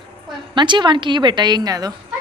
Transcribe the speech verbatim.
మంచిగా వానికి ఇవి పెట్ట ఏం కాదు.